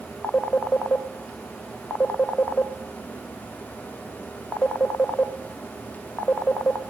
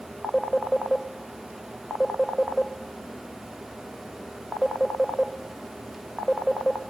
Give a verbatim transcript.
(no speech)